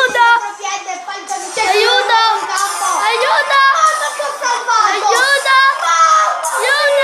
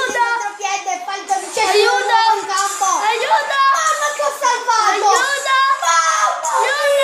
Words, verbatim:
Aiuto! Aiuto! Mamma che ho salvato! Aiuto!